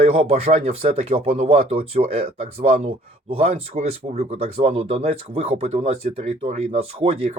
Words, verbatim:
Його бажання все-таки опанувати оцю так звану Луганську республіку, так звану Донецьку, вихопити у нас ці території на Сході,